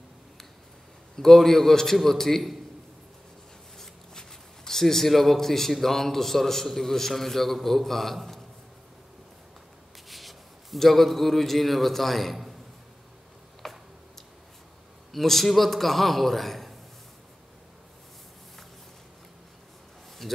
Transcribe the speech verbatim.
Gauriya Goshtipati, Sri Srila Bhakti Siddhanta Saraswati Goswami Jagat Prabhupada, Jagat Guru जी ने बताए मुसीबत कहाँ हो रहा है।